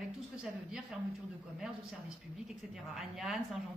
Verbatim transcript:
avec tout ce que ça veut dire, fermeture de commerce, de services publics, et cetera. Agnan, Saint-Jean